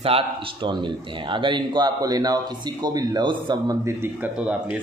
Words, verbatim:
सात स्टोन मिलते हैं। अगर इनको आपको लेना हो, किसी को भी लव संबंधित दिक्कत हो तो आप ले